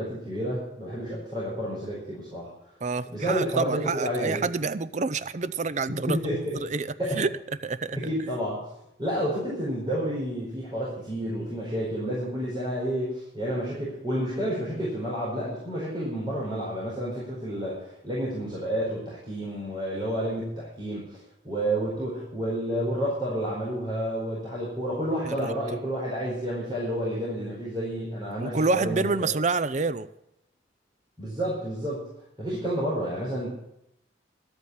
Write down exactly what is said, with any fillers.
الكبيره ما بحبش اتفرج على الكوره المصريه كتير بصراحه. اه بس انا حقك بصراحه طبعا، بحب حقك، اي حد الاهلي. بيحب الكوره مش هيحب يتفرج على الدوريات المصريه. اكيد طبعا. لا وفكره ان الدوري فيه حوارات كتير وفيه مشاكل ولازم كل سنه ايه يا اما مشاكل، والمشكله مش مشاكل في الملعب، لا بتكون مشاكل من بره الملعب. يعني مثلا فكره ال- لجنه المسابقات والتحكيم اللي هو لجنه التحكيم و- والت- وال- والرابطه اللي عملوها واتحاد الكوره، كل واحد طلع الرابطه، براي، كل واحد عايز يعمل فيها اللي هو اللي جامد اللي مفيش زيي، انا اهم حاجه وكل واحد الدوري بيرمي المصري. المسؤوليه على غيره. بالظبط بالظبط، مفيش الكلام ده بره. يعني مثلا